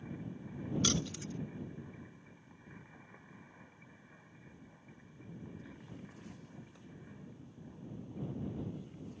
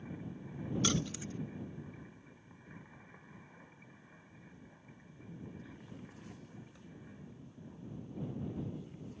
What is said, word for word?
(no speech)